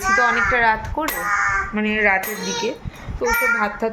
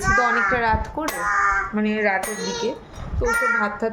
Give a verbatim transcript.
তো অনেকটা রাত করে, মানে রাতের দিকে, তো ওসব ভাত টাত